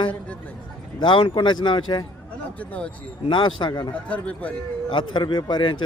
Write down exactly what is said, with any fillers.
धावण कोणाचे नावाचे आहे? नाव सांगा ना. अथर व्यापारी. अथर व्यापारी यांचे